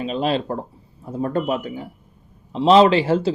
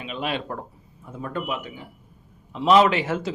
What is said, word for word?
எங்கெல்லாம் ஏற்படும் அதை மட்டும் பார்த்துங்க. அம்மாவுடைய ஹெல்த்